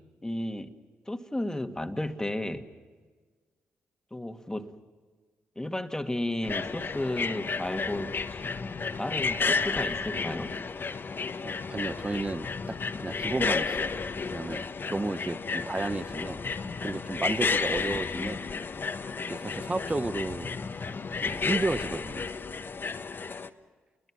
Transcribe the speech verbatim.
이 소스 만들 때 또 뭐 일반적인 소스 말고 다른 소스가 있을까요? 아니요, 저희는 딱 그냥 기본만 있어요. 왜냐면 너무 이제 좀 다양해지면, 그리고 좀 만들기가 어려워지면, 이게 사실 사업적으로 힘들어지거든요.